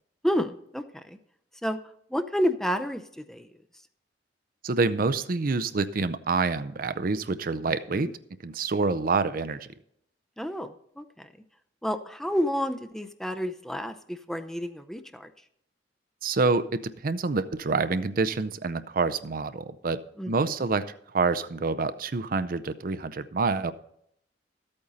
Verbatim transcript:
Hmm, okay. So, what kind of batteries do they use? So they mostly use lithium ion batteries, which are lightweight and can store a lot of energy. Oh, okay. Well, how long do these batteries last before needing a recharge? So it depends on the driving conditions and the car's model, but most Hmm. electric cars can go about two hundred to three hundred miles.